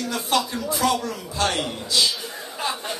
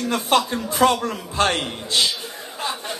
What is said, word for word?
The fucking problem page.